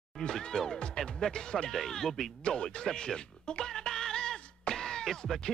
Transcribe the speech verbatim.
music films, and next Sunday will be no exception. What about us? It's the King